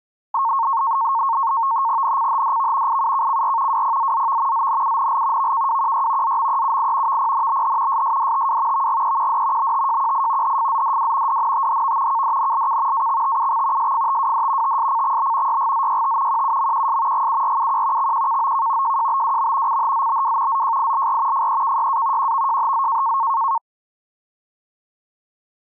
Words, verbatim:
(no speech)